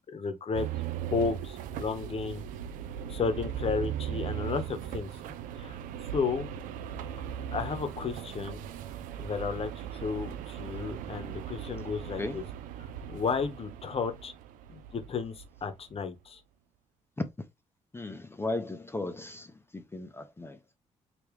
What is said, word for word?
regrets, hopes, longing, sudden clarity, and a lot of things. So, I have a question that I would like to throw to you, and the question goes like Okay. this: why do thought deepens at night? Hmm. Why do thoughts deepen at night?